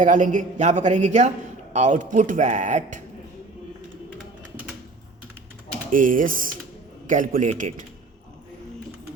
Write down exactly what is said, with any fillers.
लगा लेंगे। यहां पर करेंगे क्या, आउटपुट वैट इज कैलकुलेटेड।